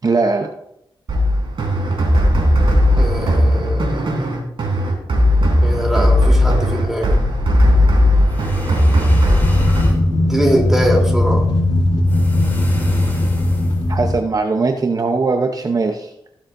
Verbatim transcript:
لا لا. ايه ده؟ لا مفيش حد في دماغي. اديني هنتايه بسرعة. حسب معلوماتي ان هو باك شمال.